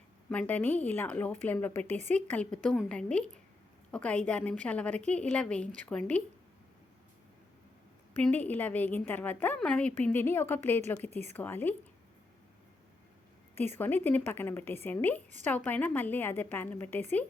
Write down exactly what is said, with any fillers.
మంటని ఇలా లో ఫ్లేమ్లో పెట్టేసి కలుపుతూ ఉండండి. ఒక ఐదారు నిమిషాల వరకు ఇలా వేయించుకోండి. పిండి ఇలా వేగిన తర్వాత మనం ఈ పిండిని ఒక ప్లేట్లోకి తీసుకోవాలి. తీసుకొని దీన్ని పక్కన పెట్టేసేయండి. స్టవ్ పైన మళ్ళీ అదే ప్యాన్ పెట్టేసి